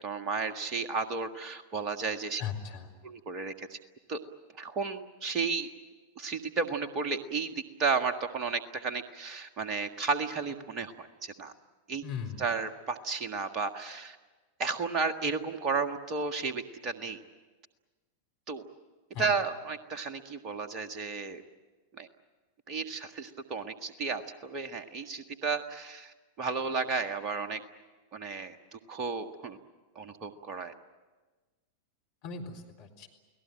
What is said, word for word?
তোমার মায়ের সেই আদর বলা যায় যে সে আচ্ছা। পূরণ করে রেখেছে। তো এখন সেই স্মৃতিটা মনে পড়লে এই দিকটা আমার তখন অনেকটা খানিক মানে খালি, খালি মনে হয় যে না এই হুম, জিনিসটা আর পাচ্ছি না বা এখন আর এরকম করার মতো সেই ব্যক্তিটা নেই। তো এটা হ্যাঁ, অনেকটা খানিকই বলা যায় যে মানে এর সাথে, সাথে তো অনেক স্মৃতি আছে। তবে হ্যাঁ, এই স্মৃতিটা ভালো লাগায় আবার অনেক মানে দুঃখ অনুভব করায়। আমি বুঝতে পারছি।